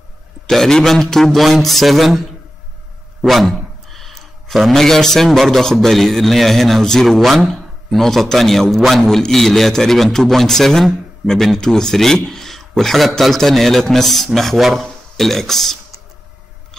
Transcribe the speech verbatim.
تقريبا اتنين فاصلة سبعة واحد. فلما اجي ارسم برضه اخد بالي اللي هي هنا صفر واحد، النقطة التانية واحد والاي اللي هي تقريبا اتنين فاصلة سبعة ما بين اتنين و تلاتة، والحاجة التالتة ان هي اللي تمس محور الاكس.